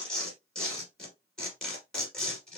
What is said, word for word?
(no speech)